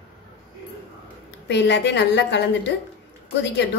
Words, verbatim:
இப்போ எல்லாத்தையும் நல்லா கலந்துட்டு கொதிக்கட்டும்.